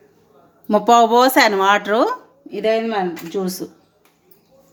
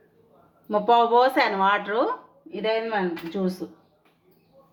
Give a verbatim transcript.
ముప్పావు పోసాను వాటరు. ఇదైంది మన జ్యూసు.